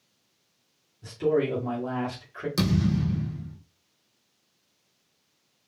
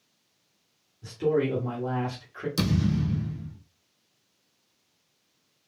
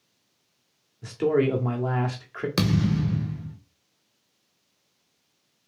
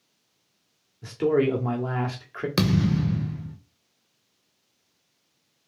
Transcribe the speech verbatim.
The story of my last crit